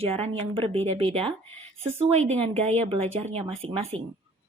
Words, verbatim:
pelajaran yang berbeda-beda sesuai dengan gaya belajarnya masing-masing.